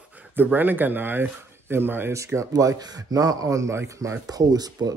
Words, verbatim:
the random guy in my Instagram, like not on like my post, but